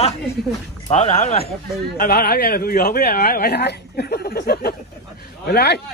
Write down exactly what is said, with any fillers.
Bảo đảo rồi. Anh bảo đảo ra là tôi vừa không biết ai. Mày đây. Mày đây.